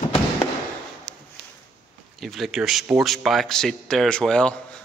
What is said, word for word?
You've like your sports bike seat there as well.